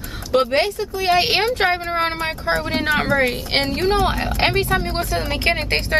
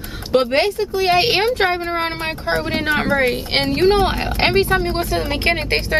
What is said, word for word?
But basically, I am driving around in my car with it not right. And you know, every time you go to the mechanic, they start